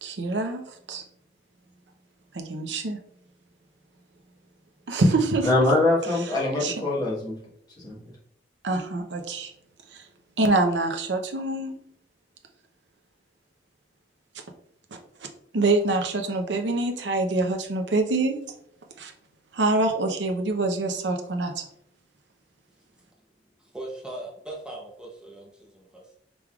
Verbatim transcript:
کی رفت؟ اگه میشه نه من رفتم علامت کال از اون چیزم میره. آها اوکی. اینم نقشاتون. برید نقشاتون رو ببینید، تاییدیه هاتون رو بدید. هر وقت اوکی بودی بازی رو استارت کند. خوشحال بفهم خسرویان چیزی میخواست